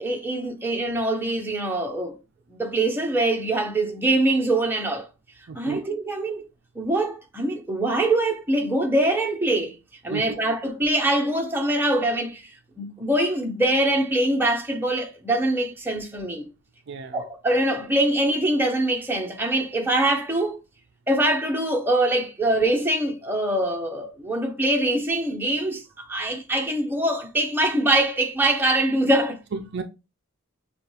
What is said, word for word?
in in, in all these, you know, the places where you have this gaming zone and all. I Mhm. think, I mean, what I mean, why do I play go there and play? I mean, if I have to play, I'll go somewhere out. I mean, going there and playing basketball doesn't make sense for me. Yeah. Or, you know, playing anything doesn't make sense. I mean, if I have to, if I have to do uh, like uh, racing, uh, want to play racing games, I I can go take my bike, take my car, and do that.